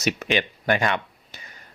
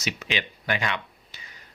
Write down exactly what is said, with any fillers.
สิบเอ็ดนะครับ